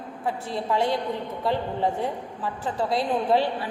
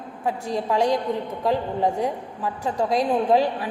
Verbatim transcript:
பற்றிய பழைய குறிப்புகள் உள்ளது. மற்ற தொகை நூல்கள்